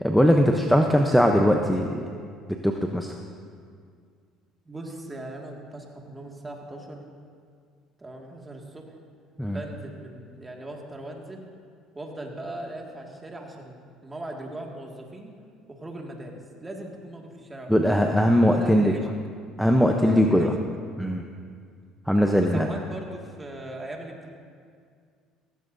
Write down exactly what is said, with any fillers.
بقول لك انت بتشتغل كام ساعة دلوقتي بالتوك توك مثلا؟ بص، يعني انا بصحى من النوم الساعه حداشر، تمام، حداشر الصبح. مم. بنزل من يعني بفطر وانزل، وافضل بقى لاف على الشارع عشان موعد رجوع الموظفين وخروج المدارس لازم تكون موجود في الشارع دول أه- وقتها. اهم ده وقتين ليك. عيشك. اهم وقتين اه، ليك كده. عيشك. مم. عاملة زي الماء. وساعات برضو في ايام الامتحان.